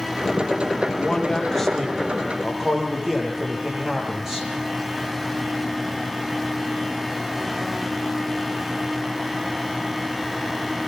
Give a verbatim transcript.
One back to sleep. I'll call you again if anything happens.